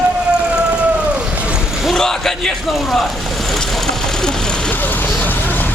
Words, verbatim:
Ура, конечно, ура!